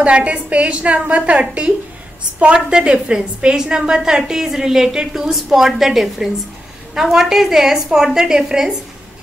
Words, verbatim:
That is page number thirty. Spot the difference. Page number thirty is related to spot the difference. Now what is there? Spot the difference.